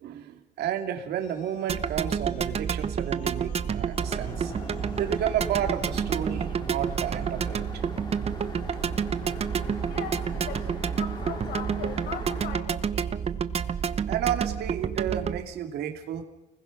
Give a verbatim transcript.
And when the movement comes or the rejection suddenly make uh, sense, they become a part of the story, not the end of it. And honestly, it uh, makes you grateful